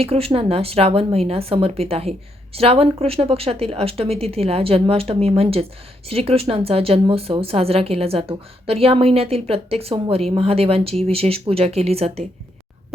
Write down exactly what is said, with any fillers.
श्रीकृष्णांना श्रावण महिना समर्पित आहे। श्रावण कृष्ण पक्षातील अष्टमी तिथीला जन्माष्टमी म्हणजेच श्रीकृष्णांचा जन्मोत्सव साजरा केला जातो। तर या महिन्यातील प्रत्येक सोमवारी महादेवांची विशेष पूजा केली जाते।